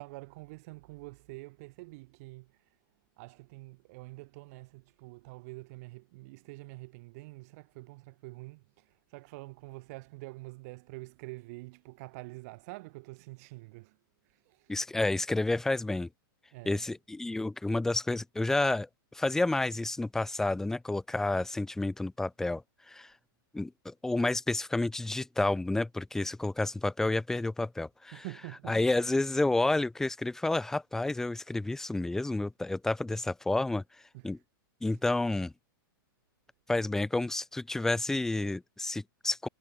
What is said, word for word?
Agora, conversando com você, eu percebi que acho que tem, eu ainda tô nessa, tipo, talvez eu tenha me arre- esteja me arrependendo. Será que foi bom? Será que foi ruim? Só que falando com você, acho que me deu algumas ideias pra eu escrever e, tipo, catalisar. Sabe o que eu tô sentindo? Es- É, escrever faz bem. É. Esse, e o- uma das coisas, eu já fazia mais isso no passado, né? Colocar sentimento no papel. Ou mais especificamente digital, né? Porque se eu colocasse no papel, eu ia perder o papel. Aí, às vezes, eu olho o que eu escrevi e falo, rapaz, eu escrevi isso mesmo? Eu, ta- eu tava dessa forma? En- Então, faz bem. É como se tu tivesse se, se